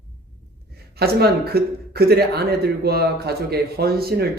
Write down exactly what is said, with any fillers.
하지만 그, 그들의 아내들과 가족의 헌신을